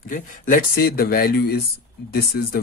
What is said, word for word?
Okay, let's say the value is, this is the